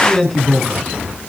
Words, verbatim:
Thank you both.